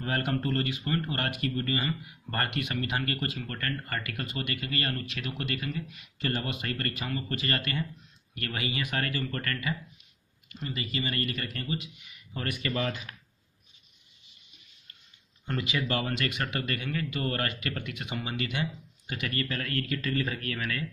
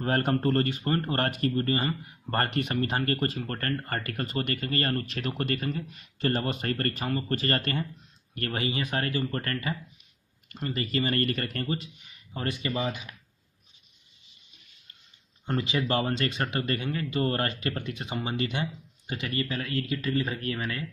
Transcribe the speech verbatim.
Welcome to logics point. और आज की वीडियो है भारतीय संविधान के कुछ इंपॉर्टेंट आर्टिकल्स को देखेंगे या अनुच्छेदों को देखेंगे जो लगभग सही परीक्षाओं में पूछे जाते हैं। ये वही हैं सारे जो इम्पोर्टेंट हैं। देखिए मैंने ये लिख रखे हैं कुछ, और इसके बाद अनुच्छेद बावन से इकसठ तक देखेंगे जो राष्ट्रीय प्रतीक से संबंधित है। तो चलिए पहले ईद की ट्रिक लिख रखी है मैंने,